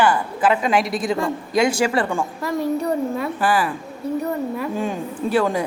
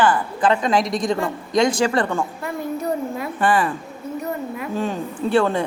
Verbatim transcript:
கரெக்டாக ninety degree இருக்கணும். L ஷேப்பில் இருக்கணும். மேம் இங்கே ஒன்று மேம். ஆ இங்கே ஒன்று மேம். ம் இங்கே ஒன்று.